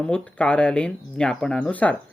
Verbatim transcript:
नमूद कार्यालयीन ज्ञापनानुसार